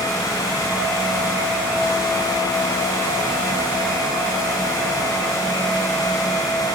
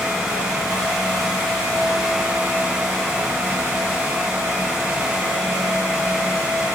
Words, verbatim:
(no speech)